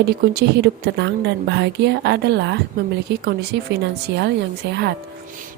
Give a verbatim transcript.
Jadi kunci hidup tenang dan bahagia adalah memiliki kondisi finansial yang sehat.